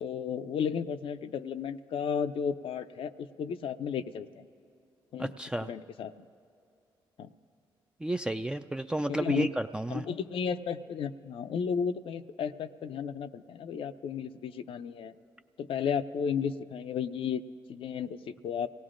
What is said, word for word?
तो वो लेकिन पर्सनालिटी डेवलपमेंट का जो पार्ट है उसको भी साथ में लेके चलते हैं उन अच्छा, स्टूडेंट के साथ में। हाँ, ये सही है फिर तो, क्योंकि मतलब हम यही करता हूँ मैं। हमको तो कई एस्पेक्ट पे ध्यान, हाँ उन लोगों को तो कई एस्पेक्ट पे ध्यान रखना पड़ता है ना भाई, आपको इंग्लिश भी सिखानी है तो पहले आपको इंग्लिश सिखाएंगे भाई, ये ये चीज़ें हैं इनको सीखो आप,